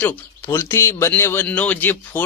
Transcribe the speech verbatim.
ભૂલથી બંને નો જે ફોટો